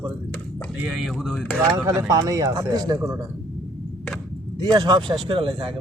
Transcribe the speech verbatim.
এই এই হুদো খালি পানি আছে না কোনটা দিয়া সব শেষ করে লাইছে আগে